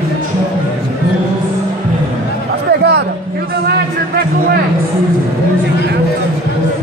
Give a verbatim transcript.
As pegadas. You the lads and back away.